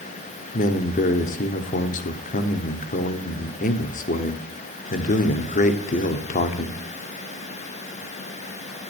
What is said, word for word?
Men in various uniforms were coming and going in an aimless way and doing a great deal of talking.